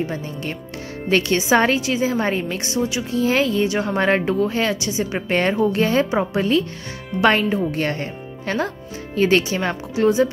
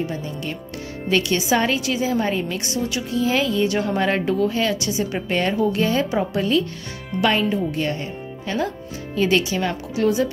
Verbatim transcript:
बनेंगे। देखिए सारी चीजें हमारी मिक्स हो चुकी हैं। ये जो हमारा डो है अच्छे से प्रिपेयर हो गया है, प्रॉपरली बाइंड हो गया है है ना। ये देखिए मैं आपको क्लोजअप